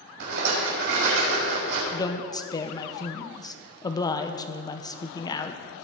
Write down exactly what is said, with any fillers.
Don't spare my feelings. Oblige me by speaking out.